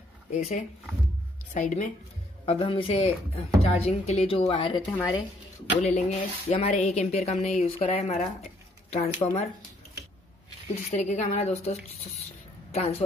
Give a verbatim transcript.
ऐसे साइड में। अब हम इसे चार्जिंग के लिए जो वायर रहते हैं हमारे वो ले लेंगे। ये हमारे एक एम्पियर का हमने यूज करा है हमारा ट्रांसफार्मर। कुछ इस तरीके का हमारा दोस्तों ट्रांसफार्मर